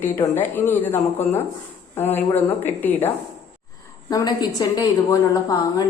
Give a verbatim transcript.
കെട്ടിയിട്ടുണ്ട്. ഇനി ഇത് നമുക്കൊന്ന് ഇവിടെ ഒന്ന് കെട്ടിയിടാം. നമ്മുടെ കിച്ചന്റെ ഇതുപോലുള്ള ഭാഗങ്ങൾ